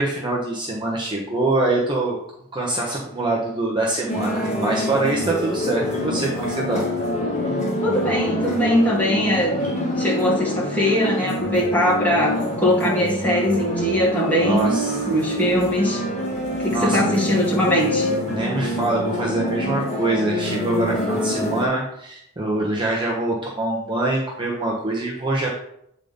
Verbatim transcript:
O final de semana chegou, aí eu tô com cansaço acumulado do, da semana. Mas fora isso, tá tudo certo. E você, como você tá? Tudo bem, tudo bem também. É, chegou a sexta-feira, né? Aproveitar pra colocar minhas séries em dia também. Nossa. Meus filmes. O que, que você tá assistindo ultimamente? Nem me fala, vou fazer a mesma coisa. Chegou agora final de semana, eu já já vou tomar um banho, comer alguma coisa e vou já